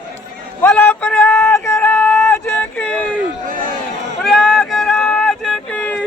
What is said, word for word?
बोलो प्रयागराज की, प्रयागराज की।